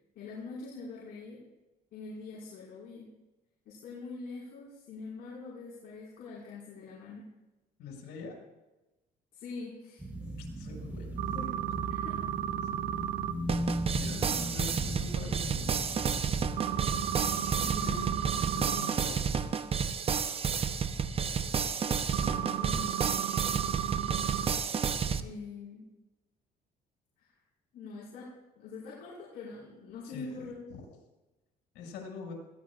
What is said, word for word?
En las noches me veo reír, en el día suelo huir. Estoy muy lejos, sin embargo, a veces parezco al alcance de la mano. ¿La estrella? Sí. Soy muy bello. No, está, o sea, está corto, pero no se me Sí, ocurre. es algo